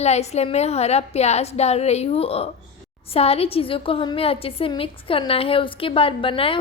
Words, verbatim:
इसलिए मैं हरा प्याज डाल रही हूँ। सारी चीज़ों को हमें अच्छे से मिक्स करना है। उसके बाद बनाया